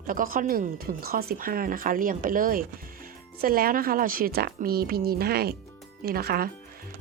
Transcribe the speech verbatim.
แล้วก็ข้อหนึ่งถึงข้อสิบห้านะคะเรียงไปเลยเสร็จแล้วนะคะเราชื่อจะมีพินยินให้นี่นะคะ